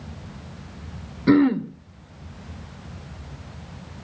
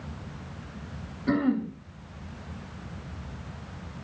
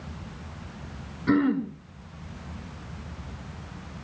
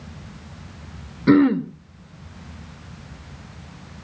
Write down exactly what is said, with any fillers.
(no speech)